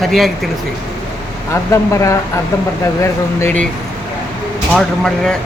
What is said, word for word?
ಸರಿಯಾಗಿ ತಿಳಿಸಿ. ಅರ್ಧಂಬರ ಅರ್ಧಂಬರ್ಧ ವೇರ್ಗಳನ್ನು ನೀಡಿ ಆರ್ಡ್ರ್ ಮಾಡಿದರೆ